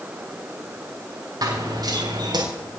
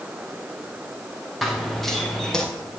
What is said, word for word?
(no speech)